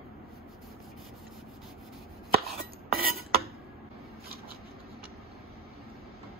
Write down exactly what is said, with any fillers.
(no speech)